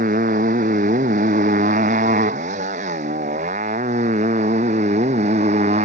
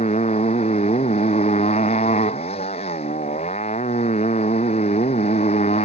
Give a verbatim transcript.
(no speech)